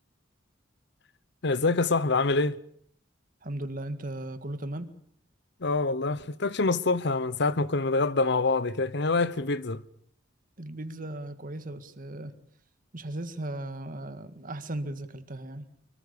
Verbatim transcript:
ازيك يا صاحبي عامل ايه؟ الحمد لله، انت كله تمام. اه والله ما شفتكش من الصبح من ساعة ما كنا نتغدى مع بعض كده، كان ايه رأيك في البيتزا؟ البيتزا كويسة بس آه، مش حاسسها آه، احسن بيتزا اكلتها يعني.